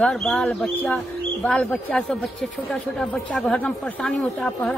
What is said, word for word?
घर बाल बच्चा बाल बच्चा सब बच्चे छोटा छोटा बच्चा को हरदम परेशानी होता है।